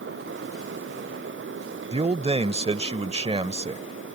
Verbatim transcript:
The old dame said she would sham sick.